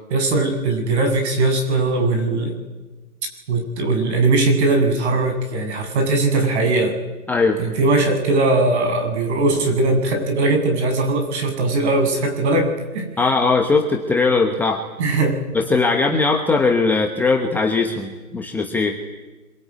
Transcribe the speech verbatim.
يس الجرافيكس يا اسطى وال... وال... والانيميشن كده اللي بيتحرك، يعني حرفيا تحس انت في الحقيقه. ايوه. كان في مشهد كده بيرقصوا كده، انت خدت بالك؟ انت مش عايز اخش في التفاصيل قوي بس خدت بالك؟ اه اه شفت التريلر بتاعها، بس اللي عجبني اكتر التريلر بتاع جيسون مش لوسيه.